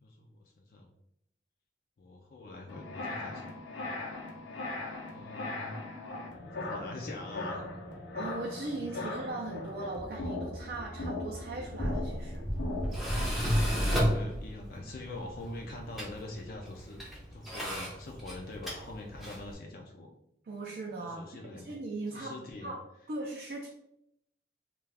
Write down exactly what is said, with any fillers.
就是我身上，我后来会比较开心。好难想啊。嗯，我其实已经提示到很多了，我感觉你都差差不多猜出来了，其实。一样的，是因为我后面看到的那个邪教徒是是活人对吧？后面看到那个邪教徒。不是的，其实你已经猜到，对，是尸体。